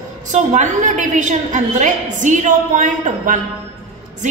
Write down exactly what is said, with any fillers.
So one division ಅಂದ್ರೆ zero point one.